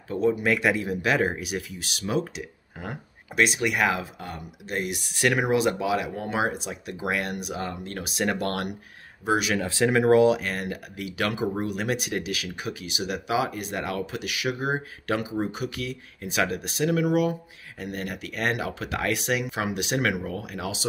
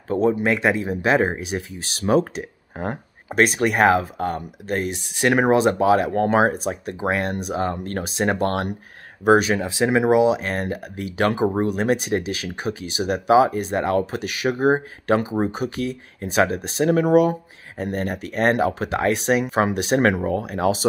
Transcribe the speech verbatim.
But what would make that even better is if you smoked it, huh? I basically have um, these cinnamon rolls I bought at Walmart. It's like the Grand's, um, you know, Cinnabon version of cinnamon roll and the Dunkaroo limited edition cookie. So the thought is that I'll put the sugar Dunkaroo cookie inside of the cinnamon roll. And then at the end, I'll put the icing from the cinnamon roll and also